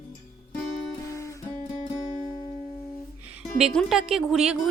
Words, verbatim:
বেগুনটাকে ঘুরিয়ে ঘুরিয়ে